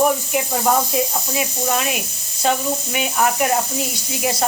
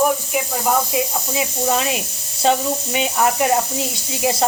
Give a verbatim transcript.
और उसके प्रभाव से अपने पुराने स्वरूप में आकर अपनी स्त्री के साथ